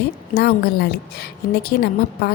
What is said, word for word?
நான் உங்கள் லாலி. இன்றைக்கி நம்ம பா